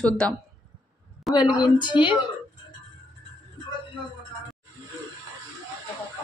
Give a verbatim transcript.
చూద్దాం. వెలిగించి